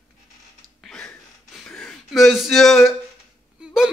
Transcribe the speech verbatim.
Monsieur,